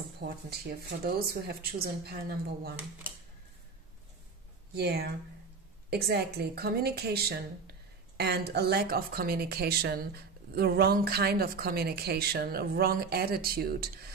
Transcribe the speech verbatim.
important here for those who have chosen pile number one. Yeah, exactly. Communication and a lack of communication, the wrong kind of communication, a wrong attitude,